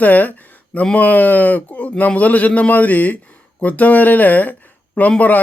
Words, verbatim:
மற்ற நம்ம நான் முதல்ல சொன்ன மாதிரி கொத்த வேலையில் ப்ளம்பராக